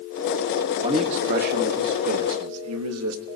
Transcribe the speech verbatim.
On the expression of his face was irresistible.